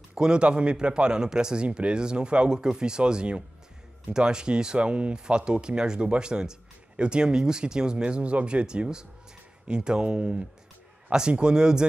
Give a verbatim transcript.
quando eu estava me preparando para essas empresas, não foi algo que eu fiz sozinho. Então acho que isso é um fator que me ajudou bastante. Eu tinha amigos que tinham os mesmos objetivos, então, assim, quando eu